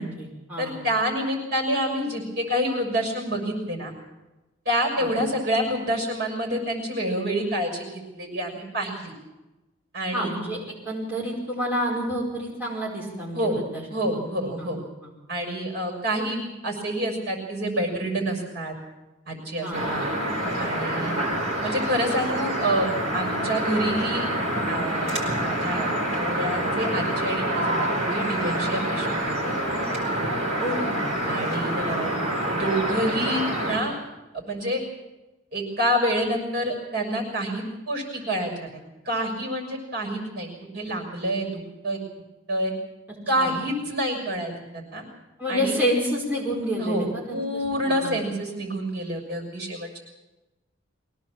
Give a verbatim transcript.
तर हां. त्या निमित्ताने आम्ही जितके काही वृद्धाश्रम बघितले ना, त्या तेवढ्या सगळ्या वृद्धाश्रमांमध्ये त्यांची वेळोवेळी काळजी घेतलेली आम्ही पाहिली. हां, आणि म्हणजे एकंदरीत तुम्हाला अनुभव तरी चांगला दिसला हो, म्हणजे हो, वृद्धाश्रमामध्ये. हो, हां, हो. हां. आणि अ, काही असेही असतात, की जे बेडरिडन असतात, हां. आजी-आजोबा आणि म्हणजे खरं सांगू अ, आमच्या घरीही अ, माझ्या नवऱ्याचे आजी आणि माझे बाबांनाही डिमेन्शिया पेशंट होते. ओह! आणि अ, दोघंही ना अ, म्हणजे एका वेळेनंतर त्यांना काहीच गोष्टी कळायच्या नाहीत. काही म्हणजे काहीच नाही. कुठे लागलंय, दुखतंय, खुपतंय, अच्छा. काहीच नाही कळायचं त्यांना. म्हणजे आणि सेन्सच निघून हो, गेलेले का त्यांचे? पूर्ण हां. सेन्सेस निघून गेले होते अगदी शेवटच्या